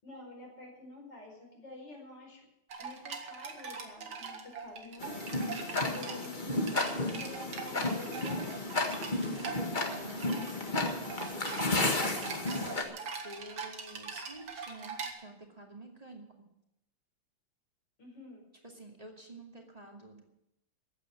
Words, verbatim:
Não, ele aperta e não vai. Só que daí eu não acho necessário legal. Necessário não. Que é um teclado mecânico. Uhum. Tipo assim, eu tinha um teclado